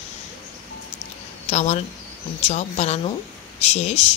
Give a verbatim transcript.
তো আমার চপ বানানো শেষ।